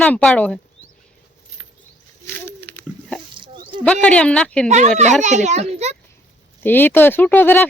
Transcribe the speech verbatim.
નામ પાડો હે બકડી આમ નાખીને દીવ એટલે હરખી રીતે એ તો છૂટો જ રાખ